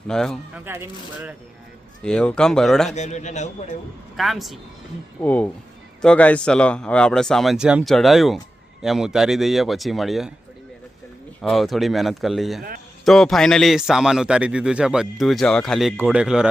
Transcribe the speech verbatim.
એવું કામ બરોડા કામ છે. ઓ તો ગાઈસ ચલો હવે આપણે સામાન જેમ ચડાયું એમ ઉતારી દઈએ પછી મળીએ. હા થોડી મહેનત કરી લઈએ. તો ફાઇનલી સામાન ઉતારી દીધું છે બધું જ. હવે ખાલી એક ઘોડેખલો